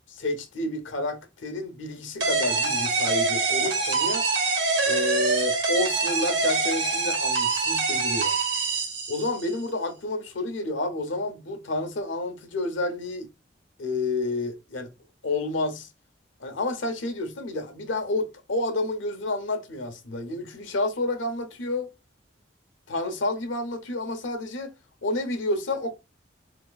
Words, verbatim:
seçtiği bir karakterin bilgisi kadar bilgi sahibi olup konuya e, o sınırlar çerçevesinde anlatısını sürdürüyor. O zaman benim burada aklıma bir soru geliyor abi. O zaman bu tanrısal anlatıcı özelliği e, yani olmaz. Yani ama sen şey diyorsun da bir daha bir daha o o adamın gözünü anlatmıyor aslında. Yani üçüncü şahıs olarak anlatıyor. Tanrısal gibi anlatıyor ama sadece o ne biliyorsa o